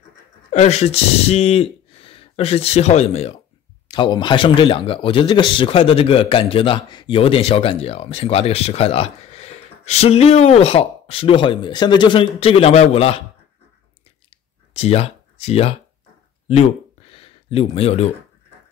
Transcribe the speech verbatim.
二十七二十七号也没有。好，我们还剩这两个，我觉得这个十块的这个感觉呢有点小感觉啊，我们先刮这个十块的啊。十六号十六号也没有，现在就剩这个两百五十了。几呀几呀六六没有六，